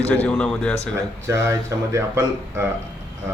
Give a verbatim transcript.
जीवनामध्ये या सगळ्या याच्यामध्ये आपण